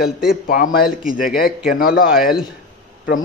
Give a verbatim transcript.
चलते palm oil की जगह कैनोला ऑयल